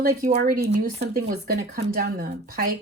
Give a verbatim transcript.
like you already knew something was going to come down the pike.